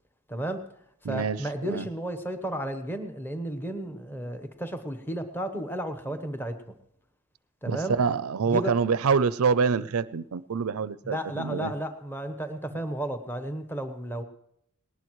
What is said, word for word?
تمام؟ فما قدرش ان هو يسيطر على الجن، لان الجن اكتشفوا الحيله بتاعته وقلعوا الخواتم بتاعتهم. تمام؟ بس انا هو كانوا بيحاولوا يسرقوا باين الخاتم، كان كله بيحاول يسرق. لا لا لا لا ما انت انت فاهم غلط، لان انت لو لو